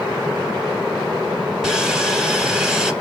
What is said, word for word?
(no speech)